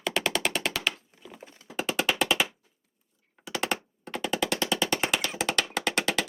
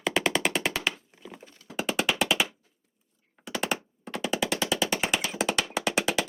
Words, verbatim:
(no speech)